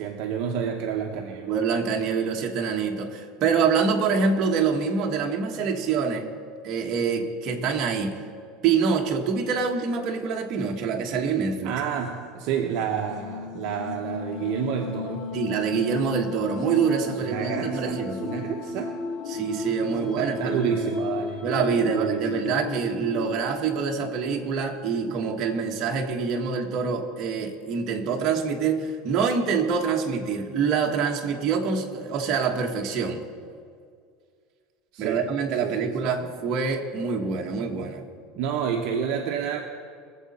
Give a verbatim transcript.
Y hasta yo no sabía que era Blancanieves. Pues Blancanieves y los siete enanitos. Pero hablando, por ejemplo, de los mismos, de las mismas selecciones eh, eh, que están ahí. Pinocho, ¿tú viste la última película de Pinocho, la que salió en Netflix? Ah, sí, la, la, la de Guillermo del Toro. Sí, la de Guillermo del Toro. Muy dura esa película, está preciosa. Sí, sí, es muy buena. Está durísima. Yo la vi, de, de verdad que lo gráfico de esa película y como que el mensaje que Guillermo del Toro eh, intentó transmitir, no intentó transmitir, la transmitió con, o sea, a la perfección. Sí. Verdaderamente la película fue muy buena, muy buena. No, y que ellos le estrenaron,